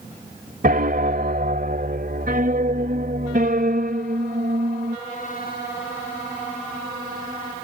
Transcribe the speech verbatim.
(no speech)